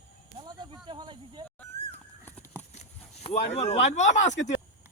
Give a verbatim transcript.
খেলা তো ভিড়তে ফেলাই দিছে ওয়ান ওয়ান ওয়ান মাছ কেটে